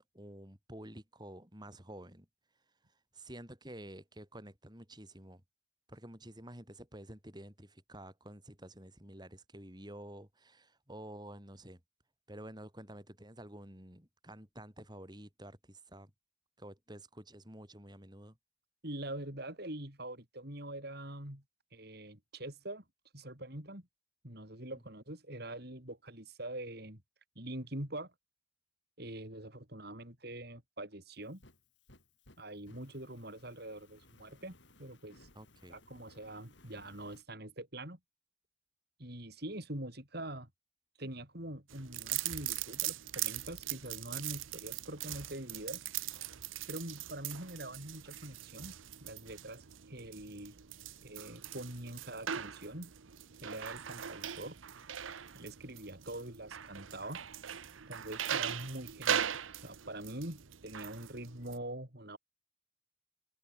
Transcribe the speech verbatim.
un público más joven. Siento que, que conectan muchísimo, porque muchísima gente se puede sentir identificada con situaciones similares que vivió o no sé. Pero bueno, cuéntame, ¿tú tienes algún cantante favorito, artista que tú escuches mucho, muy a menudo? La verdad, el favorito mío era eh, Chester, Chester Bennington. No sé si lo conoces. Era el vocalista de Linkin Park. Eh, desafortunadamente falleció. Hay muchos rumores alrededor de su muerte, pero pues Ok. sea como sea, ya no está en este plano. Y sí, su música tenía como un- una similitud a lo que comentas, quizás no eran historias propiamente vividas, pero para mí generaban mucha conexión. Las letras que él eh, ponía en cada canción, él era el cantautor, él escribía todo y las cantaba, entonces era muy genial. O sea, para mí tenía un ritmo, una